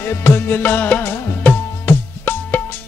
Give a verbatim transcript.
बंगला